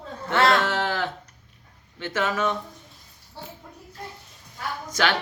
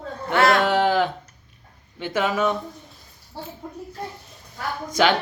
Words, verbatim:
मित्रांनो सात